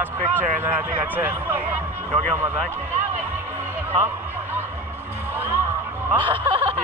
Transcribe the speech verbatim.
Last picture, and then I think that's it. You'll get on my back? Huh? Huh?